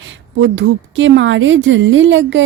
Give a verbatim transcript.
वो धूप के मारे जलने लग गए।